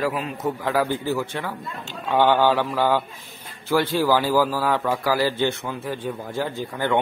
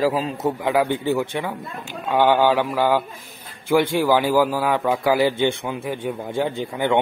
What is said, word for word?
এরকম খুব একটা বিক্রি হচ্ছে না। আর আমরা চলছি বাণীবন্দনার প্রাককালের যে সন্ধ্যের যে বাজার, যেখানে